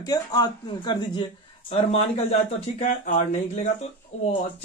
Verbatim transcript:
क्या कर दीजिए। अगर मान निकल जाए तो ठीक है, और नहीं निकलेगा तो वो